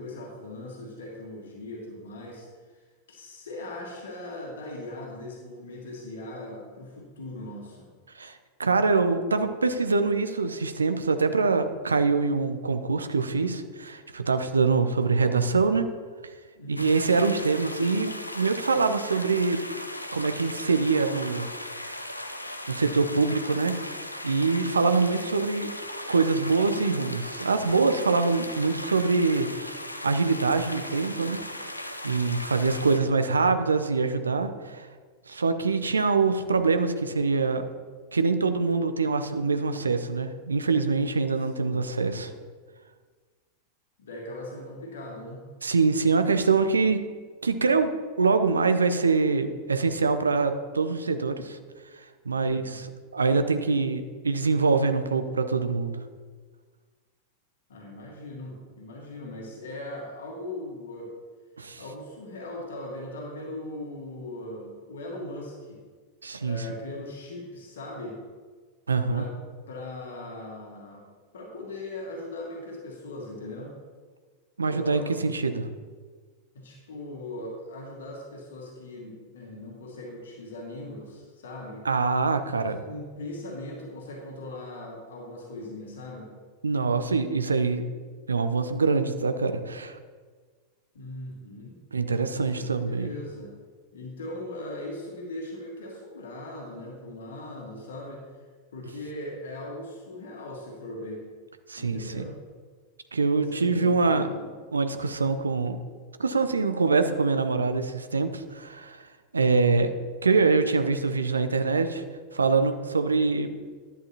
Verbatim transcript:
esse avanço de tecnologia e tudo mais, o que você acha da I A, do desenvolvimento dessa I A para o futuro nosso? Cara, eu tava pesquisando isso esses tempos, até pra cair em um concurso que eu fiz. Tipo, eu tava estudando sobre redação, né? E Uhum. esse era um dos temas. E meio que falava sobre como é que seria no, no setor público, né? E falava muito sobre coisas boas e ruins. As boas falavam muito sobre agilidade no tempo, né? E fazer as coisas mais rápidas e ajudar. Só que tinha os problemas que seria que nem todo mundo tem o ac- o mesmo acesso, né? Infelizmente ainda não temos acesso. Daí acaba sendo complicado, né? Sim, sim, é uma questão que, que creio logo mais vai ser essencial para todos os setores, mas ainda tem que ir desenvolvendo um pouco para todo mundo. Ah, imagino, imagino, mas é algo, algo surreal que eu tava vendo. Eu tava vendo o, o Elon Musk Sim, é, sim. criando chips, sabe? Para Aham. para para poder ajudar meio que as pessoas, entendeu? Mas ajudar em que Então, sentido? tipo, ajudar as pessoas que é, não conseguem utilizar Linux, sabe? Ah, cara. Com pensamento consegue controlar algumas coisinhas, sabe? Nossa, isso aí é um avanço grande, tá, cara? Uhum. É interessante Com também. certeza. Então, eh, isso me deixa meio que assombrado, né, por um lado, sabe? Porque é algo surreal se for ver, Sim, entendeu? sim. Que eu Você tive vê. uma, uma discussão com. Discussão assim, uma conversa com a minha namorada esses tempos. É, que eu, eu tinha visto vídeo na internet falando sobre